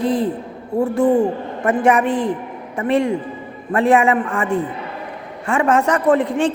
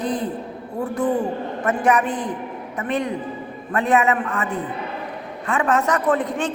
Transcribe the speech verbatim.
अंग्रेजी, उर्दू, पंजाबी, तमिल, मलयालम आदि। हर भाषा को लिखने